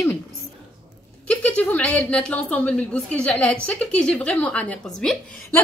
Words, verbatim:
ملبوس. كيف كتشوفوا معايا البنات لونسومبل ملبوس كيجي على هذا الشكل، كيجي فريمون انيق زوين.